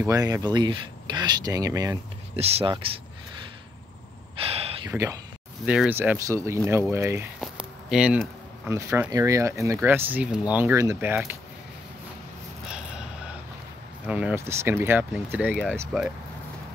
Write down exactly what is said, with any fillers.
way, I believe. Gosh dang it, man. This sucks. Here we go. There is absolutely no way in on the front area, and the grass is even longer in the back. I don't know if this is going to be happening today, guys, but